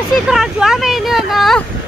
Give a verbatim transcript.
Si Transyo, amin yun ah.